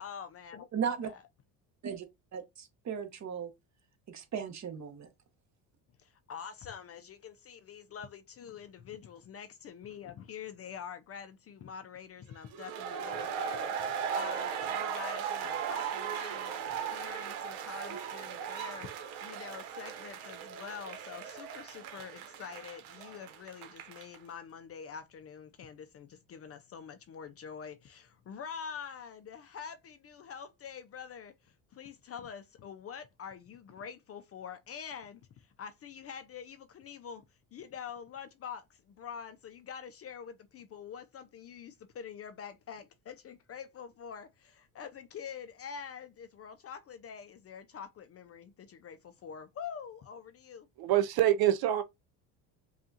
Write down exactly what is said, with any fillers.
Oh man, not religious, but spiritual expansion moment. Awesome. As you can see, these lovely two individuals next to me up here, they are gratitude moderators, and I'm definitely segments as well. So super, super excited. You have really just made my Monday afternoon, Candace, and just given us so much more joy. Ron, happy new health day, brother. Please tell us, what are you grateful for? And I see you had the Evel Knievel, you know, lunchbox, Ron, so you got to share with the people what's something you used to put in your backpack that you're grateful for as a kid. And it's World Chocolate Day. Is there a chocolate memory that you're grateful for? Woo! Over to you. What's taking song?